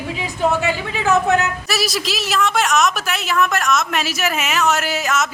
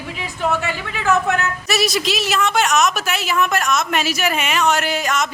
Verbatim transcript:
Limited stock है, limited offer है। अच्छा जी शकील, यहाँ पर आप बताएं, यहाँ पर आप मैनेजर हैं और आप